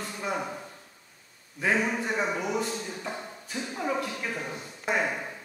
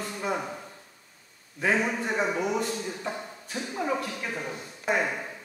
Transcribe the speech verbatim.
순간 내 문제가 무엇인지 딱 정말로 깊게 들었어요.